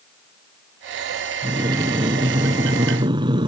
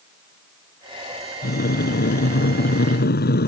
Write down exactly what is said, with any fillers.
(no speech)